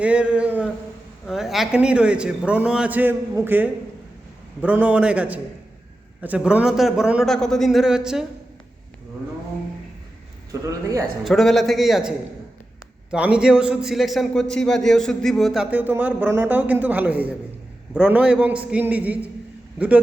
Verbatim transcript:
এর অ্যাকনি রয়েছে, ব্রণ আছে মুখে, ব্রণ অনেক আছে। আচ্ছা, ব্রণটা ব্রণটা কতদিন ধরে হচ্ছে? ছোটোবেলা থেকেই আছে। ছোটোবেলা থেকেই আছে। তো আমি যে ওষুধ সিলেকশন করছি বা যে ওষুধ দিব তাতেও তোমার ব্রণটাও কিন্তু ভালো হয়ে যাবে। ব্রণ এবং স্কিন ডিজিজ দুটো